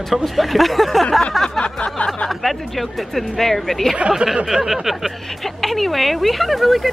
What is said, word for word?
Thomas Becket. That's a joke that's in their video. Anyway, we had a really good